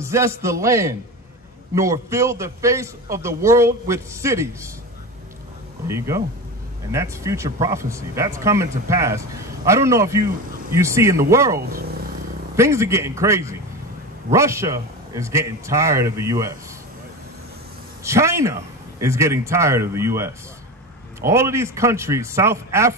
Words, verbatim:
possess the land, nor fill the face of the world with cities. There you go. And that's future prophecy. That's coming to pass. I don't know if you, you see in the world, things are getting crazy. Russia is getting tired of the U S. China is getting tired of the U S. All of these countries, South Africa,